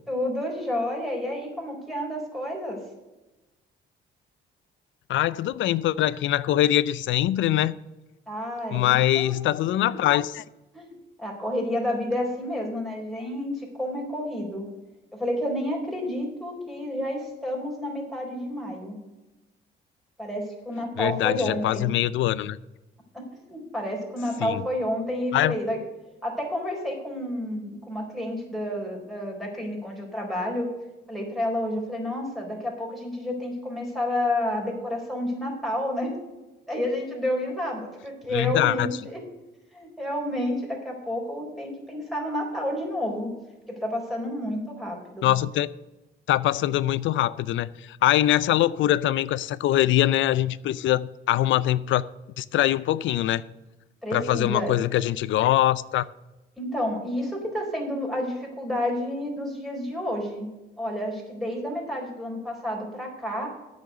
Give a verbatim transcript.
Tudo jóia. E aí, como que anda as coisas? Ai, tudo bem por aqui na correria de sempre, né? Ah, é isso. Mas tá tudo na paz. A correria da vida é assim mesmo, né? Gente, como é corrido. Eu falei que eu nem acredito que já estamos na metade de maio. Parece que o Natal foi Verdade, já é quase ontem. meio do ano, né? Parece que o Natal Sim. foi ontem e Ai, falei. da- Até conversei com, com uma cliente da, da, da clínica onde eu trabalho. Falei para ela hoje, eu falei, nossa, daqui a pouco a gente já tem que começar a decoração de Natal, né? Aí a gente deu risada, porque verdade. realmente, realmente, daqui a pouco tem que pensar no Natal de novo, porque tá passando muito rápido. Nossa, te- tá passando muito rápido, né? Aí nessa loucura também com essa correria, né? A gente precisa arrumar tempo pra distrair um pouquinho, né? Pra fazer uma Precisa. coisa que a gente gosta. Então, e isso que está sendo a dificuldade dos dias de hoje. Olha, acho que desde a metade do ano passado para cá,